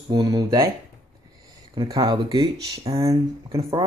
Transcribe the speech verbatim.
Worn them all day. Gonna cut out the gooch and I'm gonna fry